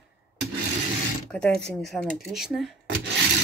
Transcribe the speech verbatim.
Катается Nissan отлично.